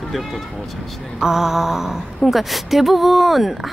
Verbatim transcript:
그때부터 더 잘 친해졌어요. 아, 그러니까 대부분